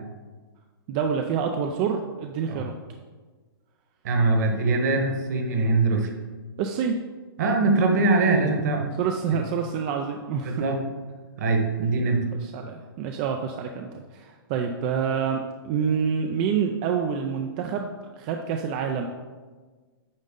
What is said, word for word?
دوله فيها اطول سور، اديني خيارات. يعني ما بقت اليابان، الصين، الهند، روسيا. الصين. اه متربيين عليها، لازم تعرف. سور الصين، سور الصين العظيم. بالظبط. ايوه اديني انت. خش عليا. ماشي اه خش عليك انت. طيب آه، م- مين اول منتخب خد كاس العالم؟